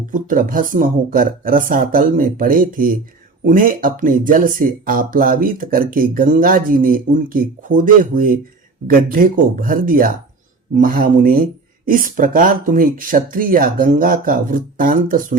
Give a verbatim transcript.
पुत्र भस्म होकर रसातल में पड़े थे, उन्हें अपने जल से आप्लावित करके गंगा जी ने उनके खोदे हुए गड्ढे को भर दिया। महामुने, इस प्रकार तुम्हें क्षत्रिय गंगा का वृत्तांत सुना।